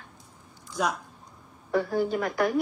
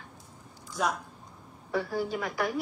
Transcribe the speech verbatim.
Dạ. Ừ, nhưng mà tới